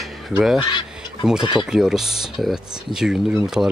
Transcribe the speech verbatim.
Ve yumurta topluyoruz. Evet, iki gündür yumurtalar